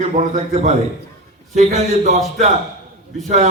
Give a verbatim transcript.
মনে থাকতে পারে। সেখানে যে দশটা বিষয়